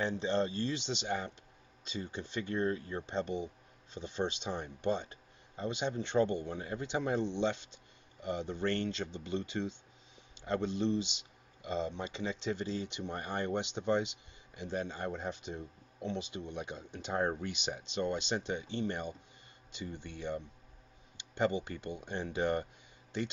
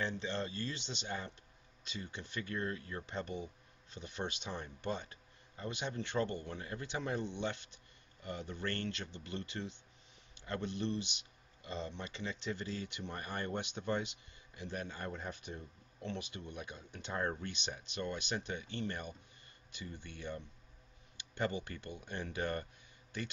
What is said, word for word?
And uh, you use this app to configure your Pebble for the first time. But I was having trouble when every time I left uh, the range of the Bluetooth, I would lose uh, my connectivity to my iOS device, and then I would have to almost do like an entire reset. So I sent an email to the um, Pebble people, and uh,